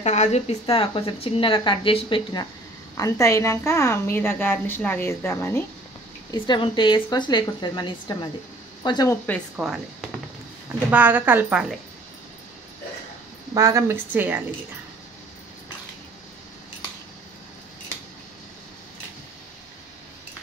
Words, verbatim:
కాజు పిస్తా కొంచెం చిన్నగా కట్ చేసి పెట్టిన. అంత అయినాక మీద గార్నిష్ లాగా వేద్దామని. ఇష్టం ఉంటే వేసుకోవచ్చు, లేకుంటే మన ఇష్టం. అది కొంచెం ఉప్పు వేసుకోవాలి, అంటే బాగా కలపాలి, బాగా మిక్స్ చేయాలి. ఇది